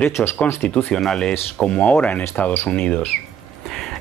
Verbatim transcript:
derechos constitucionales como ahora en Estados Unidos.